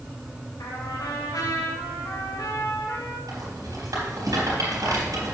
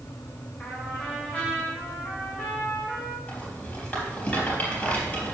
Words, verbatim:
(no speech)